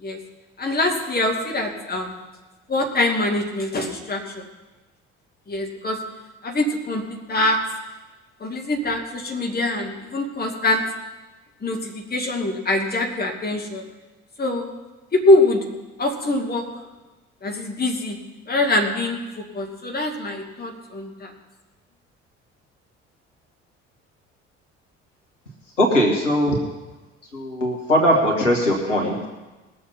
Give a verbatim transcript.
Yes. And lastly, I would say that um poor time management and distraction. Yes, because having to complete tasks, completing tasks, social media, and even constant notification would hijack your attention. So people would often work that is busy rather than being focused. So that's my thoughts on that. Okay, so to further buttress your point,